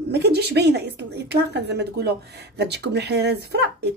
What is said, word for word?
ما كتجيش باينه اطلاقا زعما تقولوا غتجيكم الحريره زفراء